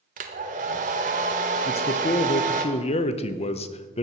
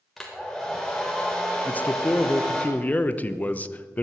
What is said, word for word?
It's the core of their peculiarity was their